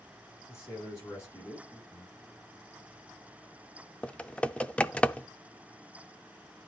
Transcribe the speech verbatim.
The sailors rescued it.